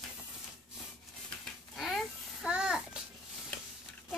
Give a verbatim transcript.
It hurt.